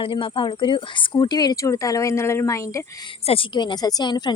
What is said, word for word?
വളരും. അപ്പോൾ അവൾക്കൊരു സ്കൂട്ടി മേടിച്ചു കൊടുത്താലോ എന്നുള്ളൊരു മൈൻഡ് സച്ചിക്ക് പിന്നെ സച്ചി അങ്ങനെ ഫ്രണ്ട്